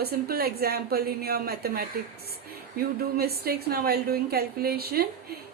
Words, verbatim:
A simple example in your mathematics. You do mistakes now while doing calculation.